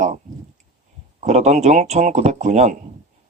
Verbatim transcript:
그러던 중 천구백구 년